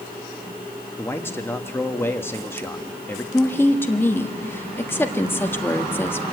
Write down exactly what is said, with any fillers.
The Whites did not throw away a single shot. Every nor he to me, except in such words as